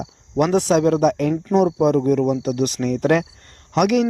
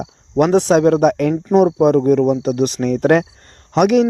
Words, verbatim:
ಒಂದು ಸಾವಿರದ ಎಂಟುನೂರು ರೂಪಾಯಿವರೆಗೂ ಇರುವಂಥದ್ದು ಸ್ನೇಹಿತರೆ. ಹಾಗೆ